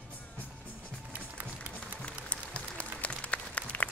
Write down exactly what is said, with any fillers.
(no speech)